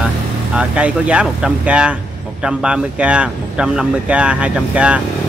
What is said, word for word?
à, cây có giá một trăm k, một trăm ba mươi k, một trăm năm mươi k, hai trăm k.